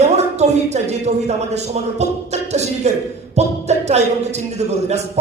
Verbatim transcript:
এমন তৌহিদ চাই যে তৌহিদ আমাদের সমাজের প্রত্যেকটা শিরকের প্রত্যেকটা আইকনকে চিহ্নিত করে দেবে।